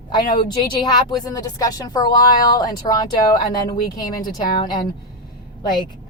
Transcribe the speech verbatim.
I know J J Happ was in the discussion for a while in Toronto, and then we came into town, and like